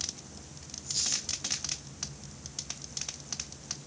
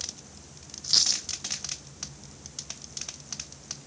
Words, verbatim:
(no speech)